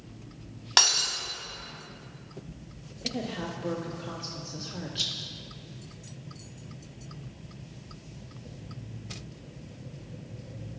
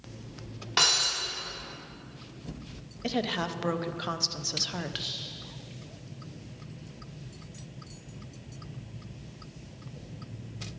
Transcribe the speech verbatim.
It had half broken Constance's heart.